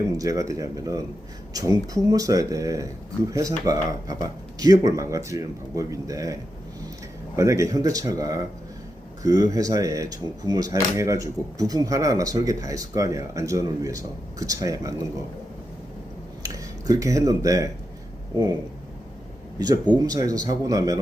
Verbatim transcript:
문제가 되냐면은 정품을 써야 돼. 그 회사가 봐봐, 기업을 망가뜨리는 방법인데, 만약에 현대차가 그 회사의 정품을 사용해 가지고 부품 하나하나 설계 다 했을 거 아니야, 안전을 위해서. 그 차에 맞는 거 그렇게 했는데 어 이제 보험사에서 사고 나면